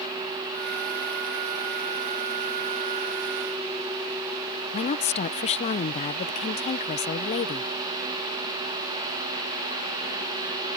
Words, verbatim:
Why not start for Schlangenbad with the cantankerous old lady?